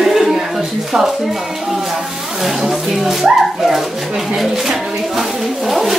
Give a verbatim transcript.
Yeah. So she's tall too much. Yeah. So she's skinny. Yeah. With him, you can't really talk to me.